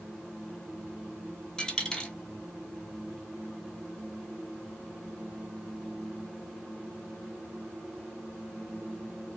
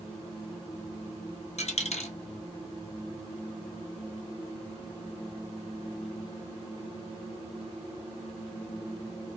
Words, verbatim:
(no speech)